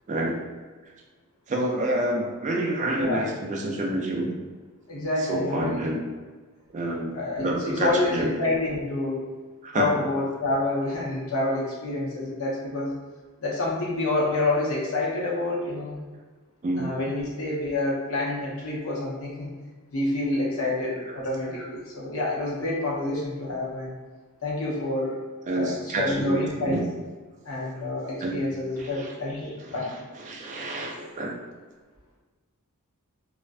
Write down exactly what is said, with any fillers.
Right. So, uh, really trying a nice relationship with you. So Exactly. fun and um, Uh, it's it's catching always you. exciting to talk about travel and travel experiences. That's because that's something we all we are always excited about. You know, uh, Mhm. when we say we are planning a trip or something, we feel excited automatically. So yeah, it was a great conversation to have, and thank you for uh, It's sharing catching your you. Mhm. insights and uh, experiences as well. Thank you. Bye. Right.